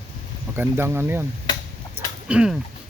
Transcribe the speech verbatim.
Magandang ano yan.